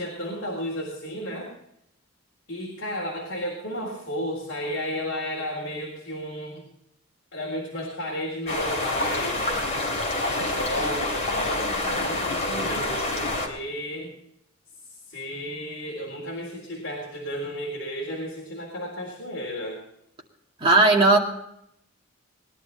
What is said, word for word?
tinha tanta luz assim, né? E, cara, ela caía com uma força, e aí ela era meio que um. Era meio que umas paredes meio se, se eu nunca me senti perto de Deus numa igreja, me senti naquela cachoeira. Ai, não.